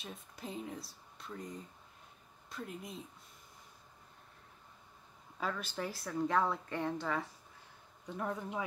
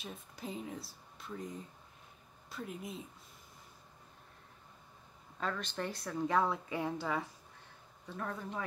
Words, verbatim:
shift paint is pretty, pretty neat. Outer space and Galaxy and uh, the Northern Lights.